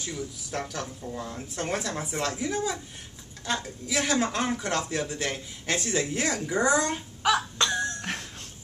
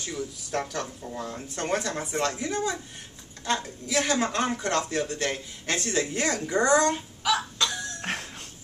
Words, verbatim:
She would stop talking for a while. And so one time I said, like, you know what? I, yeah, I had my arm cut off the other day. And she said, yeah, girl. Uh